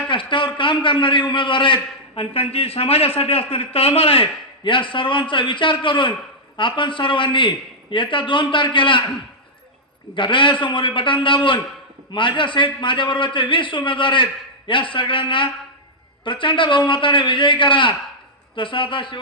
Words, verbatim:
कष्टावर काम करणारे उमेदवार आहेत आणि त्यांची समाजासाठी असणारी तळमळ आहे, या सर्वांचा विचार करून आपण सर्वांनी येत्या दोन तारखेला घड्याळासमोर बटन दाबून माझ्यासहित माझ्याबरोबरचे वीस उमेदवार आहेत, या सगळ्यांना प्रचंड बहुमताने विजयी करा. तसं आता